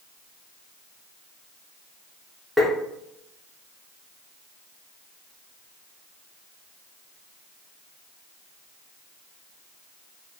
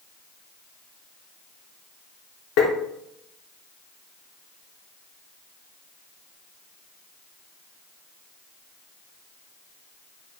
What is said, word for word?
(no speech)